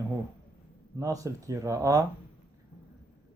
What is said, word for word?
Nasıl ki ra'a